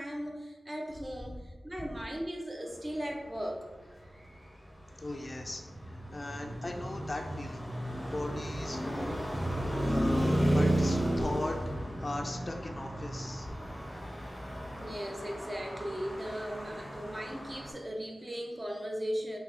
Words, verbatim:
I'm at home, my mind is still at work. Oh, yes. And I know that feeling. Body is home, uh, but thought are stuck in office. Yes, exactly. The, the mind keeps replaying conversation